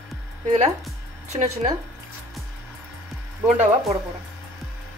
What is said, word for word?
இதில் சின்ன சின்ன போண்டாவாக போட போகிறேன்.